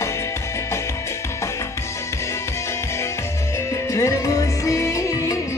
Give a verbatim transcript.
Terbusi